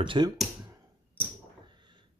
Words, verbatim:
two.